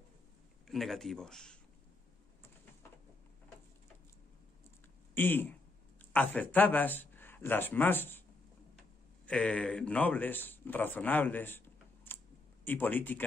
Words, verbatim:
negativos. Y aceptadas las más eh, nobles, razonables y políticas